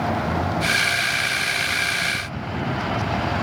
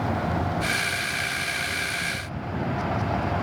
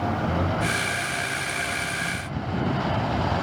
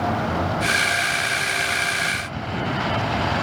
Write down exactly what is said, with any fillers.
(no speech)